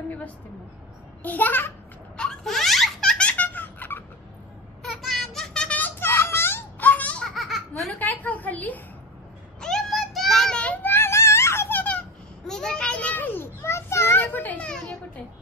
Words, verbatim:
मी बसते मग. म्हणून काय खाऊ खाल्ली? मी तर काय नाही खाल्ली. सूर्य कुठे? सूर्य कुठे?